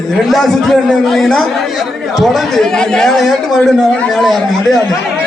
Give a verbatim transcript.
ரெண்டாவது சுற்றுல என்ன பண்ணீங்கன்னா தொடர்ந்து மேலே ஏட்டு மறுபடியும் மேலே ஏறணும் அதே ஆடு